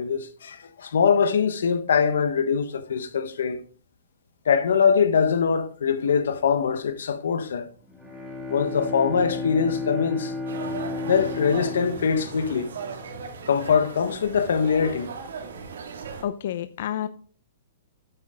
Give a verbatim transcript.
This small machines save time and reduce the physical strain. Technology does not replace the farmers, it supports them. Once the farmer experience convince, then resistance fades quickly. Comfort comes with the familiarity. Okay, and